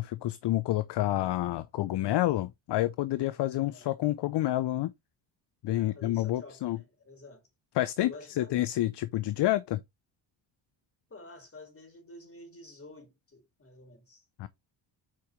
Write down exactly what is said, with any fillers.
eu costumo colocar cogumelo, aí eu poderia fazer um só com cogumelo, né? Bem, é Fazer uma essa boa troca, opção. né? Exato. Faz tempo Vai que você ficar. tem esse tipo de dieta? Faz, faz desde dois mil e dezoito, mais ou menos.